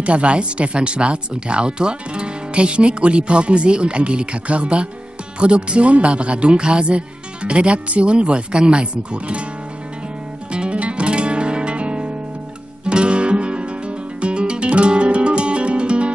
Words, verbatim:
Peter Weiß, Stefan Schwarz und der Autor. Technik Uli Porkensee und Angelika Körber. Produktion Barbara Dunkhase. Redaktion Wolfgang Meisenkoten.